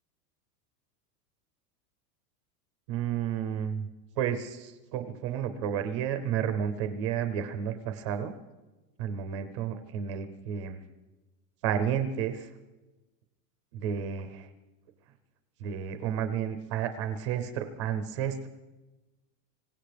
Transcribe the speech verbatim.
Mm, pues, ¿cómo, cómo lo probaría? Me remontaría viajando al pasado, al momento en el que parientes de, de o más bien a- ancestro, ancestros